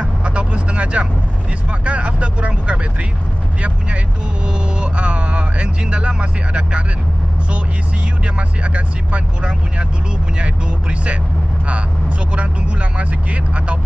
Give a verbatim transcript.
ataupun setengah jam. Disebabkan after kurang buka bateri, dia punya itu uh, engine dalam masih ada current. So E C U dia masih akan simpan korang punya dulu punya itu preset. ha, So korang tunggu lama sikit atau